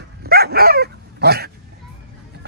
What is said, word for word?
(no speech)